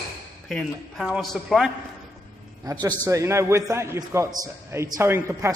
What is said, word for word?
pin power supply. Now just so you know, with that you've got a towing capacity